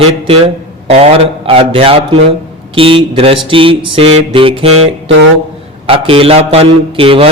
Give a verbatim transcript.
साहित्य और अध्यात्म की दृष्टि से देखें तो अकेलापन केवल